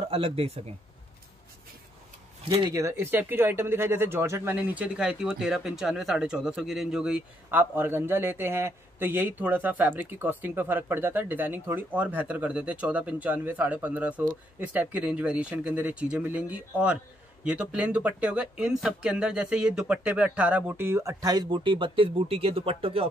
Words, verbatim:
अलग दे सकें। ये देखिए सर, इस टाइप की जो आइटम दिखाई, जैसे जॉर्जेट मैंने नीचे दिखाई थी वो तेरह पंचानवे साढ़े चौदह सौ की रेंज हो गई। आप ऑर्गेन्जा लेते हैं तो यही थोड़ा सा फैब्रिक की कॉस्टिंग पे फर्क पड़ जाता है, डिजाइनिंग थोड़ी और बेहतर कर देते हैं। चौदह पंचानवे साढ़े पंद्रह सौ इस टाइप की रेंज वेरिएशन के अंदर ये चीजें मिलेंगी। और ये तो प्लेन दुपट्टे हो गए, इन सब के अंदर जैसे ये दुपट्टे पे अट्ठारह बूटी, अट्ठाईस बूटी, बत्तीस बूटी के दुपट्टों के